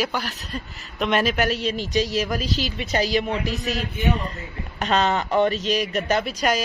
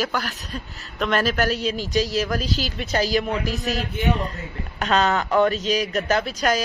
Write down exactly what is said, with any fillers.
के पास तो मैंने पहले ये नीचे ये वाली शीट बिछाई है मोटी सी, हाँ, और ये गद्दा बिछाया